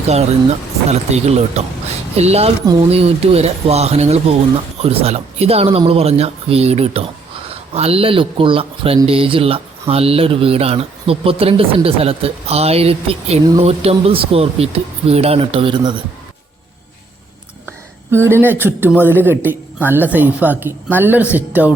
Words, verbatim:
കാണുന്ന സ്ഥലത്തേക്കുള്ള കേട്ടോ. എല്ലാ മൂന്ന് യൂണിറ്റ് വരെ വാഹനങ്ങൾ പോകുന്ന ഒരു സ്ഥലം. ഇതാണ് നമ്മൾ പറഞ്ഞ വീട് കേട്ടോ. നല്ല ലുക്കുള്ള ഫ്രണ്ടേജുള്ള നല്ലൊരു വീടാണ്. മുപ്പത്തിരണ്ട് സെൻറ്റ് സ്ഥലത്ത് ആയിരത്തി എണ്ണൂറ്റമ്പത് സ്ക്വയർ ഫീറ്റ് വീടാണ് കേട്ടോ വരുന്നത്. വീടിനെ ചുറ്റുമതിൽ കെട്ടി നല്ല സേഫാക്കി നല്ലൊരു സിറ്റ് ഔട്ട്